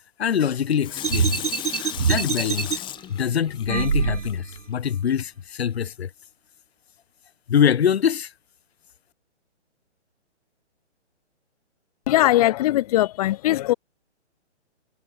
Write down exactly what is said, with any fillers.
and logically explained. That balance doesn't guarantee happiness, but it builds self respect. Do we agree on this? Yeah, I agree with your point. Please go.